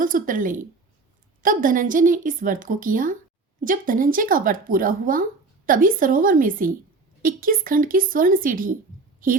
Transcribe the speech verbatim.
सूत्र ले। तब धनंजय ने इस व्रत को किया। जब धनंजय का व्रत पूरा हुआ तभी सरोवर में से इक्कीस खंड की स्वर्ण सीढ़ी